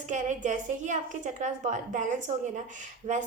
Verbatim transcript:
कह रहे हैं जैसे ही आपके चक्रास बैलेंस होंगे ना, वैसे